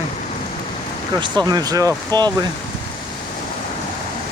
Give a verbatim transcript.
Каштани вже опали.